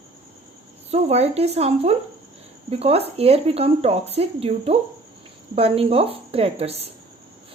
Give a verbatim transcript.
So why it is harmful? Because air become toxic due to burning of crackers.